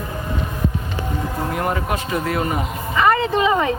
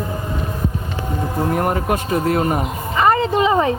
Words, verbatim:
তুমি আমারে কষ্ট দিও না। আরে দুলা ভাই